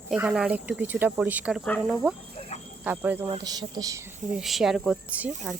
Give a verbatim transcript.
এখানে আর একটু কিছুটা পরিষ্কার করে নেব, তারপরে তোমাদের সাথে শেয়ার করছি আর